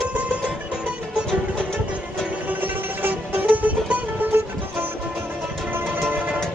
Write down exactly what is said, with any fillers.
(no speech)